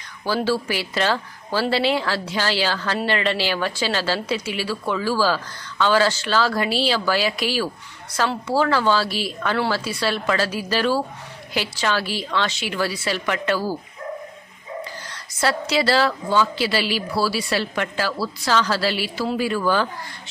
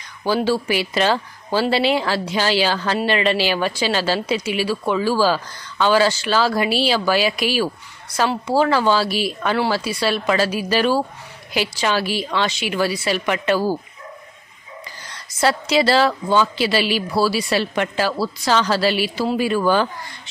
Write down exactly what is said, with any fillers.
ಒಂದು ಪೇತ್ರ ಒಂದನೇ ಅಧ್ಯಾಯ ಹನ್ನೆರಡನೆಯ ವಚನದಂತೆ ತಿಳಿದುಕೊಳ್ಳುವ ಅವರ ಶ್ಲಾಘನೀಯ ಬಯಕೆಯು ಸಂಪೂರ್ಣವಾಗಿ ಅನುಮತಿಸಲ್ಪಡದಿದ್ದರೂ ಹೆಚ್ಚಾಗಿ ಆಶೀರ್ವದಿಸಲ್ಪಟ್ಟವು. ಸತ್ಯದ ವಾಕ್ಯದಲ್ಲಿ ಬೋಧಿಸಲ್ಪಟ್ಟ ಉತ್ಸಾಹದಲ್ಲಿ ತುಂಬಿರುವ